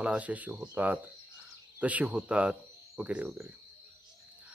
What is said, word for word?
मला असे असे होतात, तसे होतात वगैरे वगैरे.